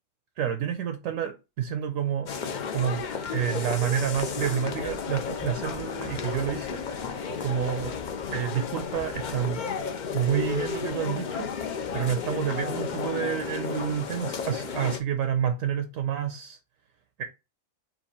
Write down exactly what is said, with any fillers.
Claro, tienes que cortarla diciendo como, como eh, la manera más diplomática de, de hacerlo y que yo lo hice, como eh, disculpa, está muy bien lo que tú has dicho, pero nos estamos desviando un poco del tema, así, así que para mantener esto más, eh,